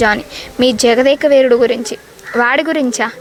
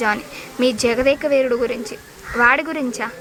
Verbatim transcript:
Johnny, మీ జగదేక వీరుడు గురించి. వాడి గురించా?